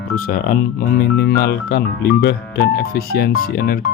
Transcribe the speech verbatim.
perusahaan meminimalkan limbah dan efisiensi energi